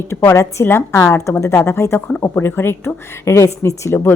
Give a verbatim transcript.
একটু পড়াচ্ছিলাম আর তোমাদের দাদাভাই তখন ওপরের ঘরে একটু রেস্ট নিচ্ছিল।